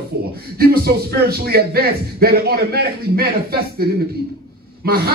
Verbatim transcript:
for. He was so spiritually advanced that it automatically manifested in the people. My